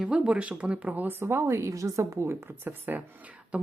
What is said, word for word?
вибори, щоб вони проголосували і вже забули про це все.